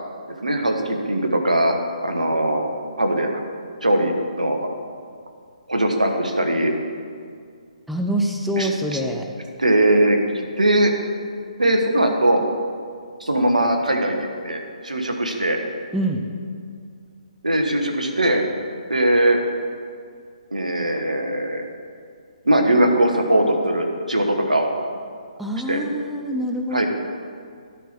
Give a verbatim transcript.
ですね、ハウスキーピングとか、あの、パブで調理の補助スタッフしたり。楽しそう、それ。してきて、で、その後、そのまま海外に行って就職して、うん、で、就職して、で、えー、まあ、留学をサポートする仕事とかをして。ああ、なるほど。はい。